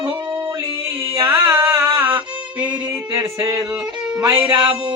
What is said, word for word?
ভুলিয়া পীড়িতের সেল মাইরা